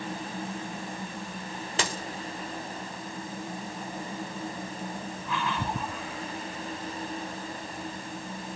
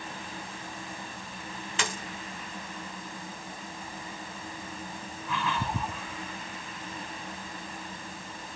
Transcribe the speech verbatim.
(no speech)